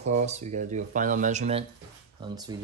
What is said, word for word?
close. We gotta do a final measurement once we